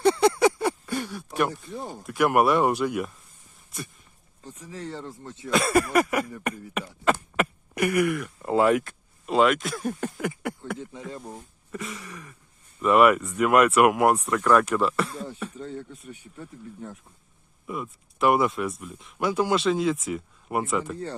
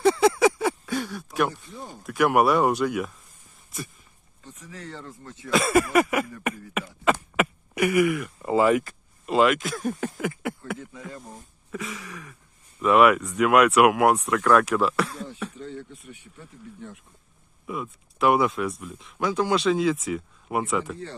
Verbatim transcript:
таке, таке мале вже є. Пацани, я розмочив, можете мене привітати. Лайк, лайк. Ходіть на рибу. Давай, знімай цього монстра кракена. Да, ще треба якось розщепити бідняшку. Та вона фест, блін. У мене там в машині є ці ланцети.